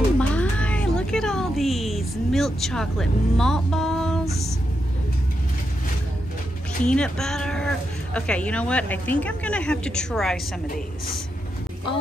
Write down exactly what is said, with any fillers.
Oh my, look at all these milk chocolate malt balls. Peanut butter. Okay, you know what? I think I'm gonna have to try some of these.